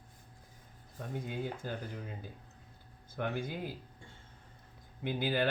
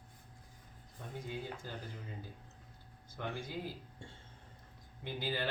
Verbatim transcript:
స్వామీజీ ఏం చెప్తున్నారో చూడండి. స్వామీజీ మీరు నేను ఎలా